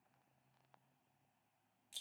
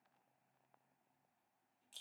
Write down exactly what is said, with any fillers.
(no speech)